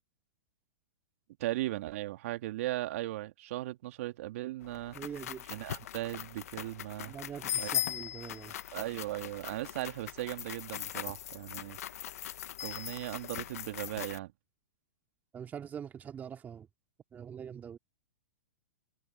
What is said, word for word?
تقريبا ايوه حاجه كده، اللي هي ايوه شهر اتناشر اتقابلنا هي دي. عشان احبك بكلمه. لا ده تفتح من زمان أوي. ايوه ايوه انا لسه عارفها، بس هي جامده جدا بصراحه يعني، اغنيه اندر ريتد بغباء يعني. انا مش عارف ازاي ما كانش حد يعرفها، هي اغنيه جامده أوي.